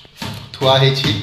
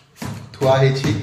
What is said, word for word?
থোৱা ହେଇଛି